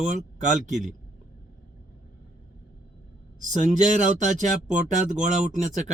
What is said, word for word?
काल केली. संजय राऊताच्या पोटात गोळा उठण्याचं